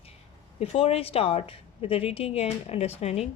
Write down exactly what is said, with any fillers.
Before I start with the reading and understanding,